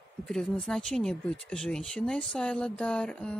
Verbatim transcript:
предназначение быть женщиной, Сайла Дар,